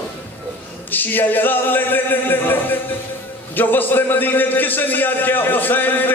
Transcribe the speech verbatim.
शिया यज़ार लेंदे जो वस्ते मदीने किसे नहीं आख्या हुसैन